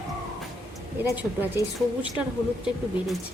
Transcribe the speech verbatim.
এরা ছোট আছে, এই সবুজটার হলুদটা একটু বেড়েছে।